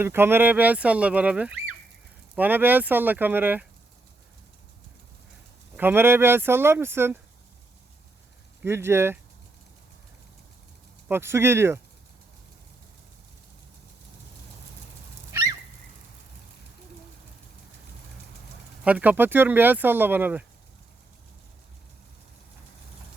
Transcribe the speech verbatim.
Bir kameraya bir el salla bana bir. Bana bir el salla kameraya. Kameraya bir el sallar mısın? Gülce. Bak su geliyor. Hadi kapatıyorum, bir el salla bana bir.